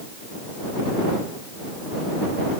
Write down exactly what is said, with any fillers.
(no speech)